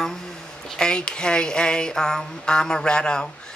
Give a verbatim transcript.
um, aka um, Amaretto.